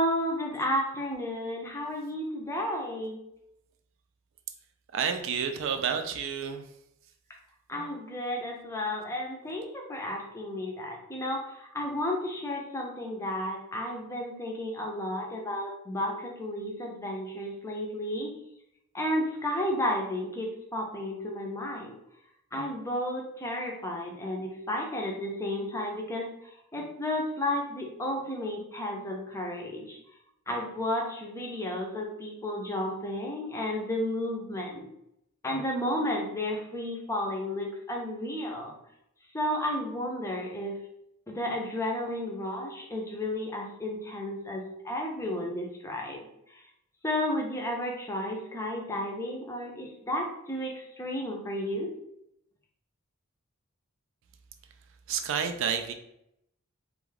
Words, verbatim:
Hello, good afternoon. How are you today? I'm good. How about you? I'm good as well, and thank you for asking me that. You know, I want to share something that I've been thinking a lot about bucket list adventures lately, and skydiving keeps popping into my mind. I'm both terrified and excited at the same time because it feels like the ultimate test of courage. I've watched videos of people jumping, and the movement and the moment they're free falling looks unreal. So I wonder if the adrenaline rush is really as intense as everyone describes. So would you ever try skydiving, or is that too extreme for you? Skydiving